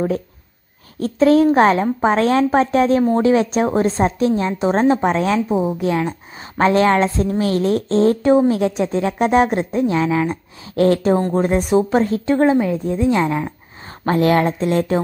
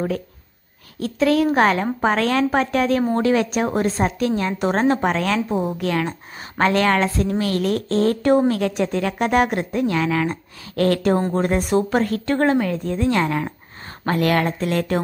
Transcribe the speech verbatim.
ൂടെ ഇത്രയും കാലം പറയാൻ പറ്റാതെ മൂടിവെച്ച ഒരു സത്യം ഞാൻ തുറന്നു പറയാൻ പോവുകയാണ്. മലയാള സിനിമയിലെ ഏറ്റവും മികച്ച തിരക്കഥാകൃത്ത് ഞാനാണ്. ഏറ്റവും കൂടുതൽ സൂപ്പർ ഹിറ്റുകളും എഴുതിയത് ഞാനാണ്. മലയാളത്തിൽ ഏറ്റവും